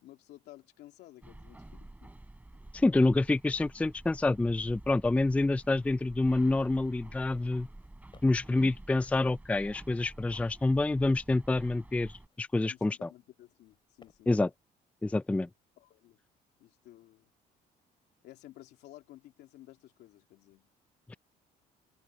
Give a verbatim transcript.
uma pessoa estar descansada, que é muito fixe. Sim, tu nunca ficas cem por cento descansado, mas pronto, ao menos ainda estás dentro de uma normalidade que nos permite pensar, ok, as coisas para já estão bem, vamos tentar manter as coisas Vamos como tentar estão. manter assim. Sim, sim. Exato, exatamente. Olha, isto é sempre assim, falar contigo tem sempre destas coisas, quer dizer.